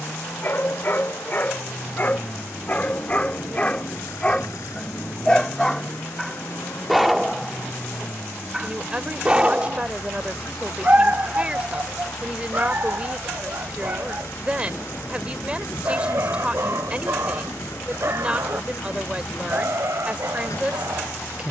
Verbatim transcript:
He knew everything much better than other people, but he was tiresome when he did not believe in her superiority. Then, have these manifestations taught you anything that could not have been otherwise learned? asked Francis.